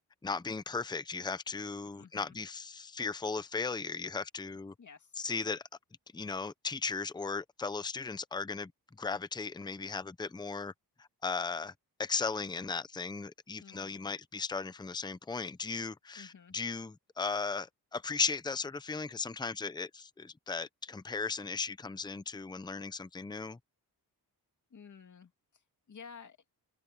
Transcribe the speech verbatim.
not being perfect. You have to not be fearful of failure. You have to Yes. see that, uh, you know, teachers or fellow students are going to gravitate and maybe have a bit more uh, excelling in that thing, even though you Mm, might be starting from the same point. Do you mhm. do you uh, appreciate that sort of feeling? Because sometimes it, it it- that comparison issue comes into when learning something new. Mm. Yeah,